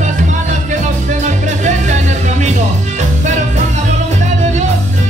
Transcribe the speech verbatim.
Las malas que nos, se nos presentan en el camino, pero con la voluntad de Dios